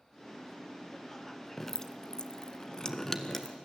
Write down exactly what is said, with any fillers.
(no speech)